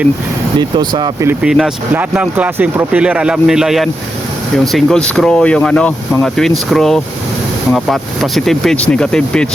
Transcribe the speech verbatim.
dito sa Pilipinas. Lahat ng klaseng propeller alam nila yan, yung single screw, yung ano, mga twin screw, mga positive pitch, negative pitch.